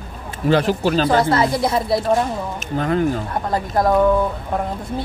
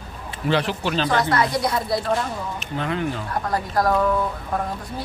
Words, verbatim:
Nggak syukur nyampe swasta sini. Aja dihargain orang loh. Makanya. Apalagi kalau orang resmi